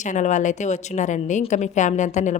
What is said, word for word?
Channel వాళ్ళైతే వచ్చున్నారండి. ఇంకా మీ family అంతా నిలబడి